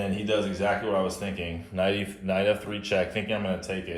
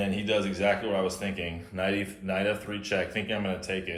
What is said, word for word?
And he does exactly what I was thinking. Knight, knight F three check, thinking I'm going to take it.